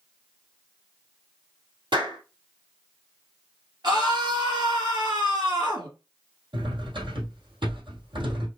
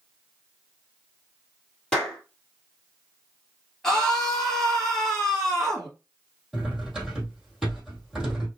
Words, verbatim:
Ah!